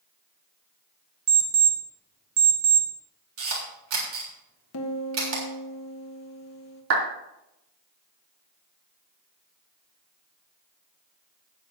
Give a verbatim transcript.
(no speech)